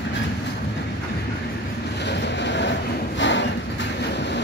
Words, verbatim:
(no speech)